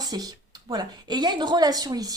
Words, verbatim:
Voilà. Et il y a une relation ici.